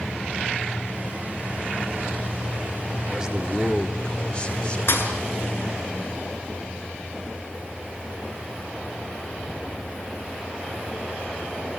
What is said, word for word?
as the world calls itself.